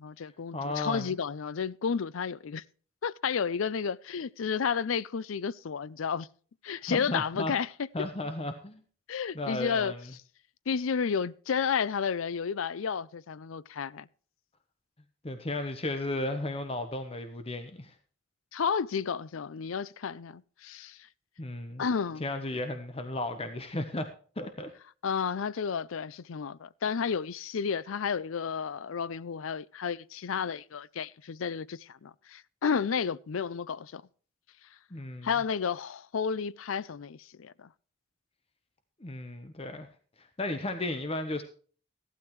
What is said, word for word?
然后这公主超级搞笑，这公主她有一个她有一个那个就是她的内裤是一个锁，你知道吗？谁都打不开，必须要必须就是有真爱她的人有一把钥匙才能够开。对，听上去确实很有脑洞的一部电影，超级搞笑，你要去看一下。嗯，听上去也很很老感觉。啊，他这个对是挺老的，但是他有一系列，他还有一个 Robin Hood， 还有还有一个其他的一个电影是在这个之前的，那个没有那么搞笑。嗯，还有那个 Holy Python 那一系列的。嗯，对，那你看电影一般就